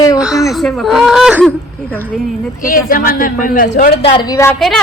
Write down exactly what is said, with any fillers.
જોરદાર વિવાહ કર્યા.